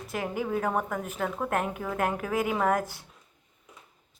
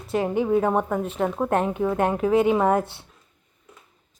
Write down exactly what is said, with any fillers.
చేయండి. వీడియో మొత్తం చూసినందుకు thank you thank you very much.